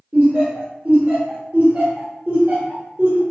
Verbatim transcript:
(no speech)